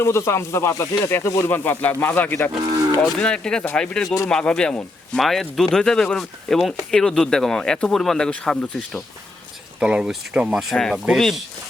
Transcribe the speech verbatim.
মতো চামচা পাতলা, ঠিক আছে, এত পরিমাণ পাতলা মাজা কি দেখো অরিজিনাল, ঠিক আছে, হাইব্রিডের গরুর মাছ হবে এমন, মায়ের দুধ হয়ে যাবে এবং এরও দুধ দেখো মা এত পরিমাণ দেখো শান্তশিষ্ট, তলার বৈশিষ্ট্য মাশাআল্লাহ খুবই